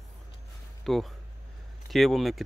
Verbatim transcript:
또 뒤에 보면 이렇게